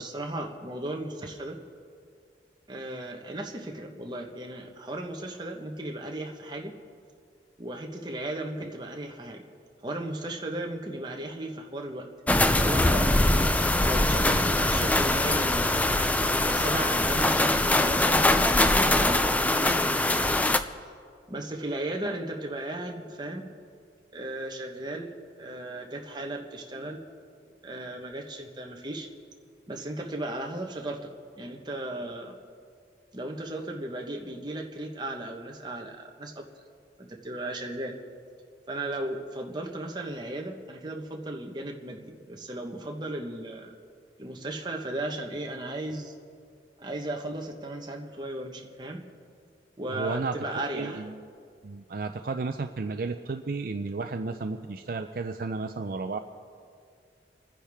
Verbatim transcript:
الصراحة موضوع المستشفى ده آه نفس الفكرة والله، يعني حوار المستشفى ده ممكن يبقى أريح في حاجة، وحتة العيادة ممكن تبقى أريح في حاجة. حوار المستشفى ده ممكن يبقى أريح لي في حوار الوقت. بس في العيادة أنت بتبقى قاعد فاهم، آه شغال، آه جت حالة بتشتغل، آه ما جاتش أنت مفيش، بس أنت بتبقى على حسب شطارتك. يعني أنت لو أنت شاطر بيبقى جي بيجيلك ريت أعلى أو ناس أعلى ناس أكتر، فأنت بتبقى شغال. فأنا لو فضلت مثلا العيادة أنا كده بفضل الجانب مادي، بس لو بفضل المستشفى فده عشان إيه، أنا عايز عايز أخلص الثمان ساعات بتوعي وأمشي فاهم، هو انا وبتبقى اعتقادي أريح. انا اعتقادي مثلا في المجال الطبي ان الواحد مثلا ممكن يشتغل كذا سنه مثلا ورا بعض،